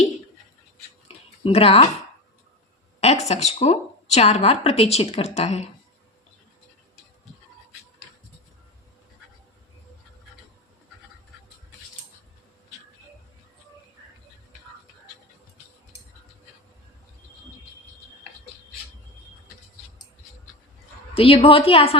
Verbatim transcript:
Graph x अक्ष को चार बार प्रतिच्छेद करता है। तो ये बहुत ही आसान